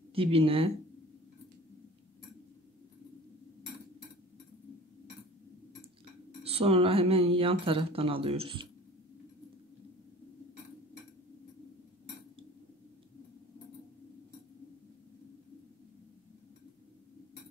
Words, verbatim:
dibine sonra hemen yan taraftan alıyoruz.